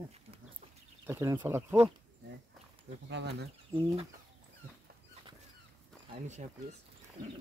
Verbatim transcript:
Tá querendo falar com o vô? É, eu comprava andando. Hum. Aí não tinha preço.